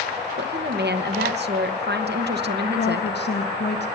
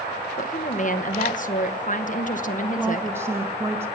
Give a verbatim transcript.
Değil mi? Yani, her soort find interest him in Hittics. Gerçekten quite